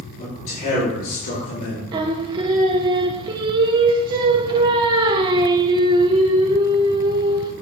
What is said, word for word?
What terror struck the men? Under the beast of bright